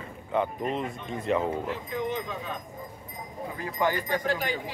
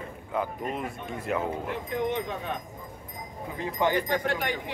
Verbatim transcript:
quatorze, quinze arroba.